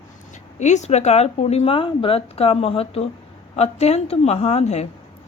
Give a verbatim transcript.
इस प्रकार पूर्णिमा व्रत का महत्व अत्यंत महान है।